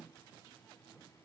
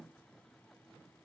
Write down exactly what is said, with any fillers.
(no speech)